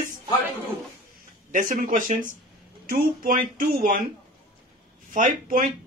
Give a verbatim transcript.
Decimal questions. two point two one, five point